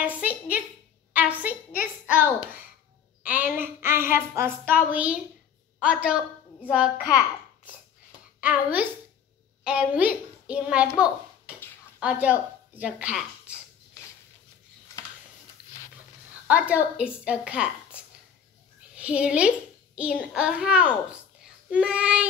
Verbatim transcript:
six years, I'm six years old, and I have a story about the cat. I read and read in my book about the cat. Otto is a cat. He lives in a house. My